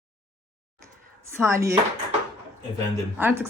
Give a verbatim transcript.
Salih. Efendim. Artık